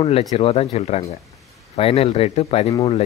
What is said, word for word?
மூணு லட்ச ரூபா தான் சொல்கிறாங்க. ஃபைனல் ரேட்டு பதிமூணு லட்சம்.